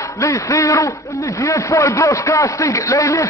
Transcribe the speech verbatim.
Li jsiru l-liġijiet fuq il-broadcasting lejn